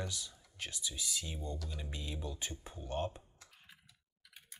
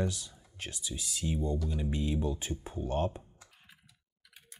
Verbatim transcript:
just to see what we're going to be able to pull up.